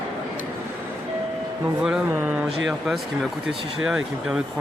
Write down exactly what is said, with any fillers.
Donc voilà mon J R Pass qui m'a coûté si cher et qui me permet de prendre